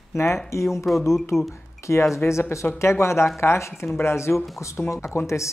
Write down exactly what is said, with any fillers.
né? E um produto que às vezes a pessoa quer guardar a caixa, que no Brasil costuma acontecer